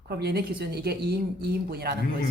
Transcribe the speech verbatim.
그럼 얘네 기준은 이게 이 인, 이 인분이라는 음. 거지.